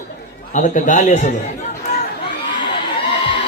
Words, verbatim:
ಅದಕ್ಕೆ ಗಾಲಿ ಹೆಸರು